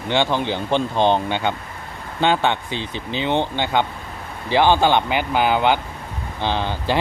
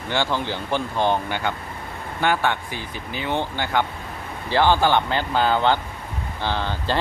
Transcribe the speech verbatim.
เนื้อทองเหลืองพ่นทองนะครับหน้าตักสี่สิบนิ้วนะครับเดี๋ยวเอาตลับเมตรมาวัดจะให้